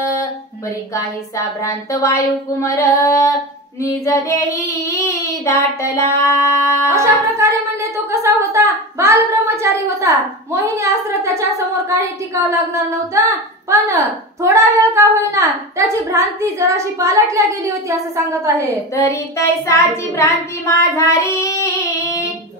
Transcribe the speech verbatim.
परी काहीसा भ्रांत वायू कुमर निज देही दाटला। अशा प्रकारे म्हणजे तो कसा होता? बाल ब्रह्मचारी होता। मोहिनी अस्त्र त्याच्या समोर काही टिकाव लागणार नव्हतं, पण थोडा वेळ का होईना त्याची भ्रांती जराशी पालटल्या गेली होती असं सांगत आहे। तरी तैसाची भ्रांती माझारी